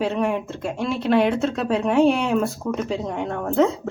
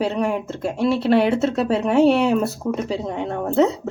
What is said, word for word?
பெருங்காயம் எடுத்திருக்கேன். இன்றைக்கி நான் எடுத்திருக்க பெருங்காயம் ஏஎம்எஸ் கூட்டு பெருங்காயம் நான் வந்து